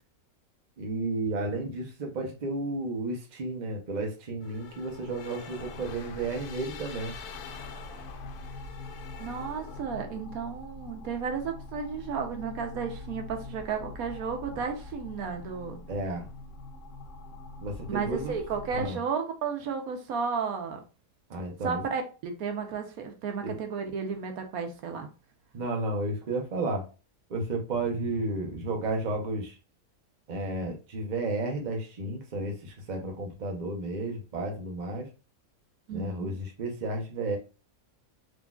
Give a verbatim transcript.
E além disso, você pode ter o, o Steam, né? Pela Steam Link você joga jogos do computador em V R nele também. Nossa, então tem várias opções de jogos. No caso da Steam, eu posso jogar qualquer jogo da Steam, né? Do... É, você tem Mas duas assim, opções. qualquer Ah, jogo ou jogo só. ah, Só então. pra ele. Tem uma classifi... tem uma categoria ali, MetaQuest, sei lá. Não, não, é isso que eu ia falar. Você pode jogar jogos é, de V R da Steam, que são esses que saem para computador mesmo, pai e tudo mais, né? Os Uhum. especiais de V R.